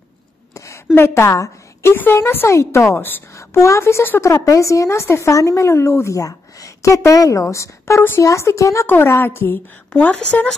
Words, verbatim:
Μετά ήρθε ένας αητός που άφησε στο τραπέζι ένα στεφάνι με λουλούδια. Και τέλος παρουσιάστηκε ένα κοράκι που άφησε ένα